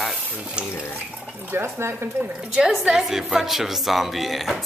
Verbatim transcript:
That container. Just that container. Just that container. There's a bunch of zombie ants.